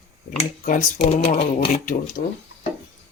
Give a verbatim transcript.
ഒരു മുക്കാൽ സ്പൂൺ മുളക് പൊടി ഇട്ട് കൊടുത്തു.